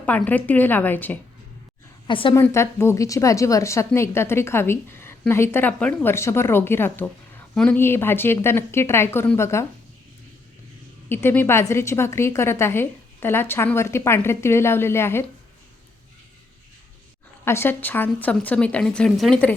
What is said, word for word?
पांढरे तिळे लावायचे. असं म्हणतात भोगीची भाजी वर्षातनं एकदा तरी खावी, नाहीतर आपण वर्षभर रोगी राहतो. म्हणून ही भाजी एकदा नक्की ट्राय करून बघा. इथे मी बाजरीची भाकरी करत आहे, त्याला छान वरती पांढरे तिळे लावलेले आहेत. अशा छान चमचमीत आणि झणझणीत